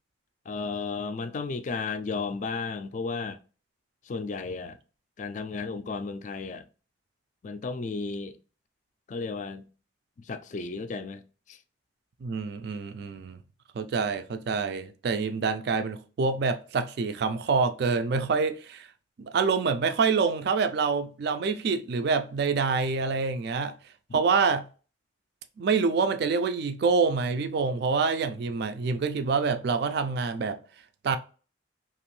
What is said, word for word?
เอ่อมันต้องมีการยอมบ้างเพราะว่าส่วนใหญ่อ่ะการทำงานองค์กรเมืองไทยอ่ะมันต้องมีก็เรียกว่าศักดิ์ศรีเข้าใจไหมอืมอืมอืมเข้าใจเข้าใจแต่ยิมดันกลายเป็นพวกแบบศักดิ์ศรีค้ำคอเกินไม่ค่อยอารมณ์เหมือนไม่ค่อยลงถ้าแบบเราเราไม่ผิดหรือแบบใดๆอะไรอย่างเงี้ยเพราะว่าไม่รู้ว่ามันจะเรียกว่าอีโก้ไหมพี่พงศ์เพราะว่าอย่างยิมอะยิมก็คิดว่าแบบเราก็ทำงานแบบตาม